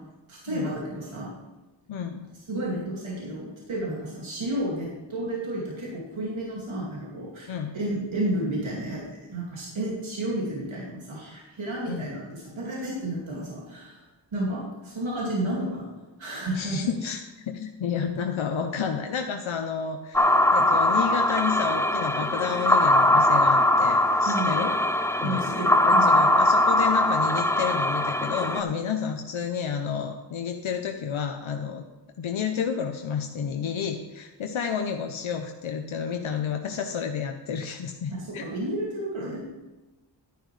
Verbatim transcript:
例えばだけどさ、うん、すごいめんどくさいけど、例えばなんかさ、塩を熱湯で溶いた結構濃いめのさ、なんかこう、うん、塩, 塩分みたいなやなんか塩水みたいなのさ、ヘラみたいなのでさ、ペペペって塗ったらさ、なんかそんな感じになるのかな。いや、なんかわかんない。なんかさ、あの、えっと、新潟にさ、大きな爆弾おにぎりのお店があって、知ってる？うん、うちがあそこでなんか握ってるのを見たけど、まあ皆さん普通にあの握ってる時はあのビニール手袋をしまして握り、で最後にこう塩を振ってるっていうのを見たので、私はそれでやってるけどね。あ、そうか、ビニール手袋ね。